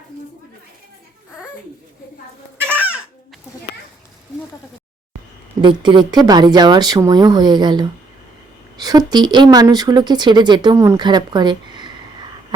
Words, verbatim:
দেখতে দেখতে বাড়ি যাওয়ার সময়ও হয়ে গেল। সত্যি এই মানুষগুলোকে ছেড়ে যেতেও মন খারাপ করে।